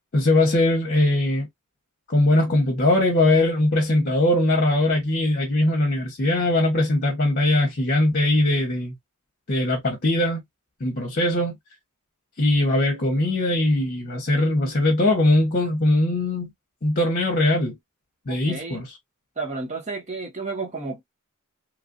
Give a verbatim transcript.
Entonces va a ser eh, con buenos computadores, va a haber un presentador, un narrador aquí, aquí mismo en la universidad, van a presentar pantalla gigante ahí de, de, de la partida en proceso, y va a haber comida y va a ser, va a ser de todo, como un, con- como un, un torneo real Ok. de esports. O sea, pero entonces, ¿qué, qué juegos como